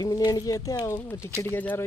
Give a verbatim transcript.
minion ये थे ticket के जा